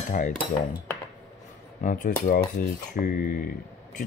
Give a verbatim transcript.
台中，那最主要是去去